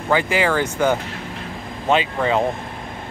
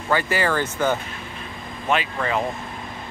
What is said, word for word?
Right there is the light rail